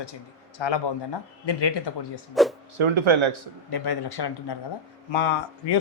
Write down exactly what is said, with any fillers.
వచ్చింది చాలా బాగుందన్న. దీని రేట్ ఎంత కోట్ చేస్తున్నారు? సెవెంటీ ఫైవ్ ల్యాక్స్ డెబ్బై ఐదు లక్షలు అంటున్నారు కదా. మా